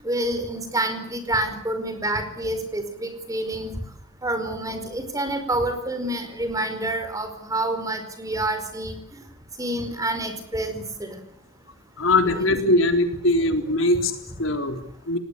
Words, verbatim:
will instantly transport me back to a specific feelings or moments. It's an, a powerful me- reminder of how much we are seen, seen and expressed. Ah, definitely, and it uh, makes uh, me